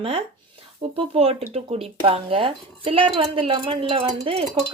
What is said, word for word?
உப்பு போட்டுட்டு குடிப்பாங்க. சிலர் வந்து லெமனில் வந்து கொக்கோ